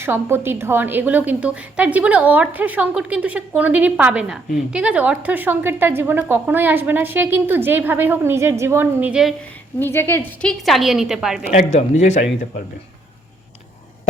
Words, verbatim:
সম্পত্তি, ধন, এগুলো কিন্তু তার জীবনে অর্থের সংকট কিন্তু সে কোনোদিনই পাবে না। ঠিক আছে, অর্থের সংকট তার জীবনে কখনোই আসবে না। সে কিন্তু যেইভাবেই হোক নিজের জীবন নিজের নিজেকে ঠিক চালিয়ে নিতে পারবে, একদম নিজেই চালিয়ে নিতে পারবে।